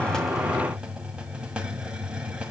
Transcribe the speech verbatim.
(no speech)